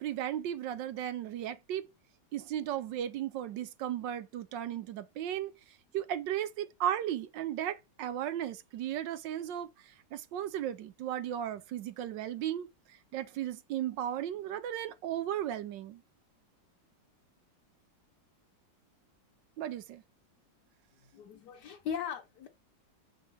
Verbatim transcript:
preventive rather than reactive. Instead of waiting for discomfort to turn into the pain, you address it early, and that awareness creates a sense of responsibility toward your physical well being that feels empowering rather than overwhelming. What do you say? Yeah,